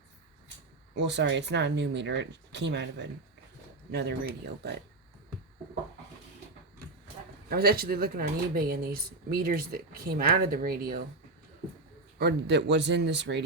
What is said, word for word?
Well, sorry, it's not a new meter. It came out of an, another radio, but I was actually looking on eBay, and these meters that came out of the radio, or that was in this radio,